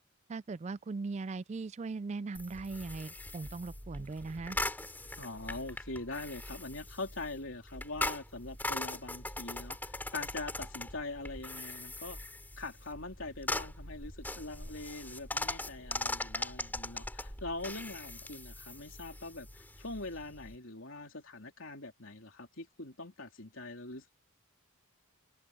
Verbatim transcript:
ถ้าเกิดว่าคุณมีอะไรที่ช่วยแนะนำได้ยังไงคงต้องรบกวนด้วยนะคะอ๋อโอเคได้เลยครับอันเนี้ยเข้าใจเลยอะครับว่าสำหรับคนเราบางทีเนาะการจะตัดสินใจอะไรยังไงมันก็ขาดความมั่นใจไปบ้างทำให้รู้สึกลังเลหรือแบบไม่แน่ใจอะไรอยู่บ้างอย่างงี้เนาะแล้วเรื่องราวของคุณน่ะครับไม่ทราบว่าแบบช่วงเวลาไหนหรือว่าสถานการณ์แบบไหนเหรอครับที่คุณต้องตัดสินใจแล้วรู้สึก